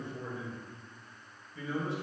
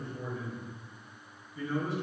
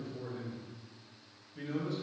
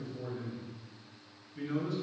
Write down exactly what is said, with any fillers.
before him. You know, Mister